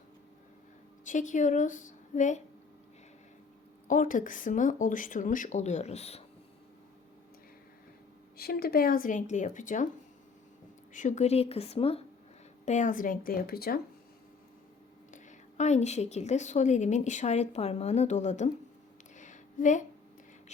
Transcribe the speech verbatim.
çekiyoruz ve orta kısmı oluşturmuş oluyoruz. Şimdi beyaz renkle yapacağım. Şu gri kısmı beyaz renkle yapacağım. Aynı şekilde sol elimin işaret parmağına doladım ve